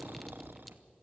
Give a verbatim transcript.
(no speech)